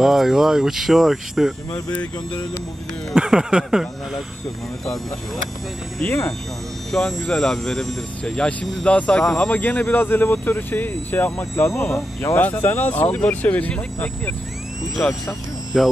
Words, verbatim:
Vay vay uçuşa bak işte. Ömer Bey'e gönderelim bu videoyu. Benimle alakası yok Mehmet abi uçuyor. İyi mi şu an? Şu an güzel abi, verebiliriz şey. Ya şimdi daha sakin tamam. Ama gene biraz elevatörü şey şey yapmak lazım ama. Yavaştan, ben, sen al şimdi Barış'a vereyim. Bekliyoruz. Uç abi sen.